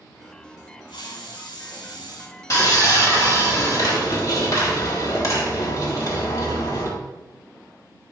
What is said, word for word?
(no speech)